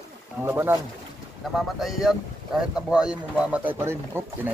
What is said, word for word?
Ang labanan. Namamatay yan. Kahit nabuhayin mo, mamamatay pa rin. Oop,